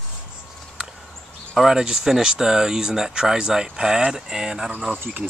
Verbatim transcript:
Alright, I just finished uh, using that Trizite pad, and I don't know if you can